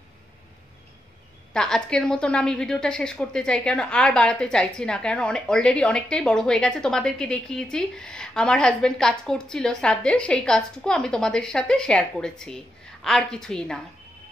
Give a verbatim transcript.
তা আজকের মতন আমি ভিডিওটা শেষ করতে চাই, কেন আর বাড়াতে চাইছি না, কেন অনেক অলরেডি অনেকটাই বড় হয়ে গেছে। তোমাদেরকে দেখিয়েছি আমার হাজব্যান্ড কাজ করছিল শ্রাদ্ধের, সেই কাজটুকু আমি তোমাদের সাথে শেয়ার করেছি, আর কিছুই না।